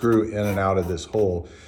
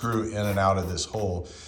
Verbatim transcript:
screw in and out of this hole.